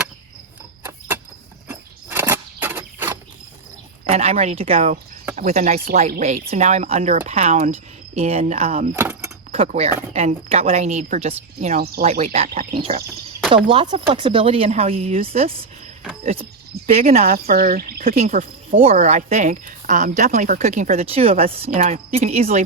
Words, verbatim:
And I'm ready to go with a nice light weight. So now I'm under a pound in um, cookware and got what I need for just, you know, lightweight backpacking trip. So lots of flexibility in how you use this. It's big enough for cooking for four, I think. Um, definitely for cooking for the two of us. You know, you can easily